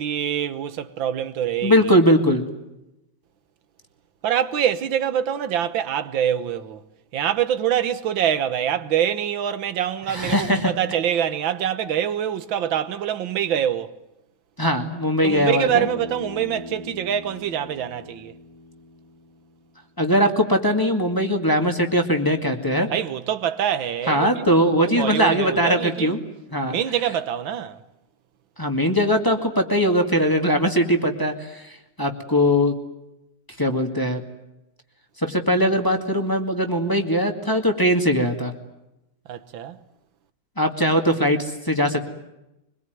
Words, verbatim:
ये वो सब प्रॉब्लम तो रहेगी। बिल्कुल बिल्कुल। पर आप कोई ऐसी जगह बताओ ना जहाँ पे आप गए हुए हो। यहाँ पे तो थोड़ा रिस्क हो जाएगा भाई, आप गए नहीं हो और मैं जाऊंगा, मेरे को कुछ पता चलेगा नहीं। आप जहाँ पे गए हुए हो उसका बताओ। आपने बोला मुंबई गए हो। हाँ मुंबई तो गया मुंबई के हुआ बारे था। में बताओ, मुंबई में अच्छी अच्छी जगह है कौन सी जहाँ पे जाना चाहिए? अगर आपको पता नहीं हो, मुंबई को ग्लैमर सिटी ऑफ इंडिया कहते हैं। भाई वो तो पता है, हाँ लेकिन तो वो वो चीज़ मतलब बॉलीवुड आगे में बता हुआ, रहा था क्यों। लेकिन हाँ मेन जगह बताओ ना। हाँ मेन जगह तो आपको पता ही होगा फिर, अगर ग्लैमर सिटी पता है आपको। क्या बोलते हैं, सबसे पहले अगर बात करूँ, मैं अगर मुंबई गया था तो ट्रेन से गया था। अच्छा। आप चाहो तो फ्लाइट से जा सकते